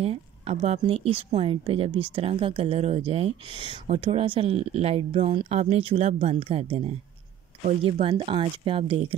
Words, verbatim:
है। अब आपने इस पॉइंट पे जब इस तरह का कलर हो जाए और थोड़ा सा लाइट ब्राउन, आपने चूल्हा बंद कर देना है। और ये बंद आंच पे आप देख